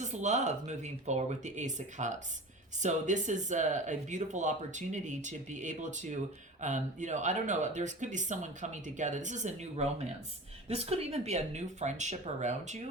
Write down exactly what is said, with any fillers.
love moving forward with the Ace of Cups. So this is a, a beautiful opportunity to be able to, um, you know, I don't know, there could be someone coming together. This is a new romance. This could even be a new friendship around you.